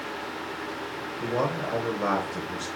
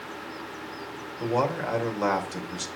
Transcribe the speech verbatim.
The water out of laughter was